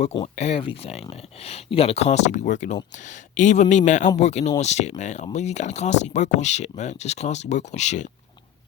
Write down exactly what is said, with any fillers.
work on everything, man. You got to constantly be working on. Even me, man, I'm working on shit, man. I mean, you got to constantly work on shit, man. Just constantly work on shit.